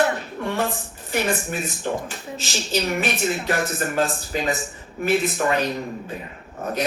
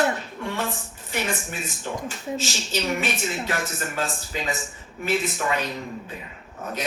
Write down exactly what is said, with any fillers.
most famous movie store. She immediately go to the most famous movie store in there. Okay.